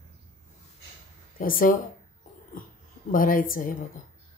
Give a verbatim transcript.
असं भरायचं आहे बघा.